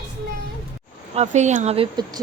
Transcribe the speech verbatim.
और फिर यहाँ पे